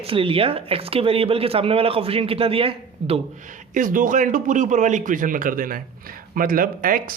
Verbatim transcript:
X ले लिया, x के वेरिएबल के सामने वाला कोफिशिएंट कितना दिया है, दो। इस दो का इंटू पूरी ऊपर वाली इक्वेशन में कर देना है, मतलब एक्स